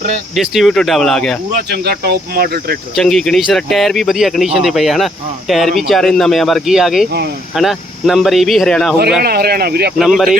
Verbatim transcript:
distributor double ਆ ਗਿਆ ਪੂਰਾ ਚੰਗਾ ਟੌਪ ਮਾਡਲ ਟਰੈਕਟਰ ਚੰਗੀ ਕੰਡੀਸ਼ਨ ਟਾਇਰ ਵੀ ਵਧੀਆ ਕੰਡੀਸ਼ਨ ਦੇ ਪਏ ਹਨਾ ਟਾਇਰ ਵੀ ਚਾਰੇ ਨਵੇਂ ਵਰਗੀ ਆ ਗਏ ਹਨਾ ਨੰਬਰ ਇਹ ਵੀ ਹਰਿਆਣਾ ਹੋਊਗਾ ਹਰਿਆਣਾ ਹਰਿਆਣਾ ਵੀਰੇ ਨੰਬਰ ਇਹ